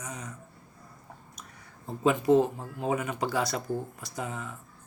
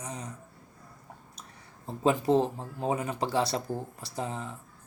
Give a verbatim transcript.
uh, magkuhan po, mag, mawala ng pag-asa po, basta